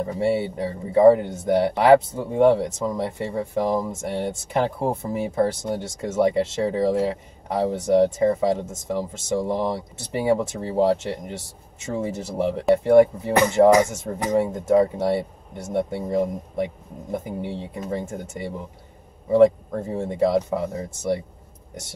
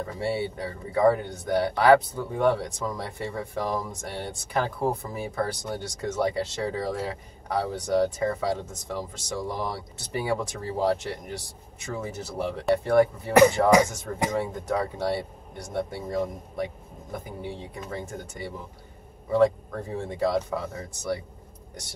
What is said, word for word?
ever made or regarded is that I absolutely love it. It's one of my favorite films, and it's kind of cool for me personally just because, like I shared earlier, I was uh, terrified of this film for so long. Just being able to rewatch it and just truly just love it. I feel like reviewing Jaws is reviewing The Dark Knight. There's nothing real, like, nothing new you can bring to the table. Or like reviewing The Godfather. It's like,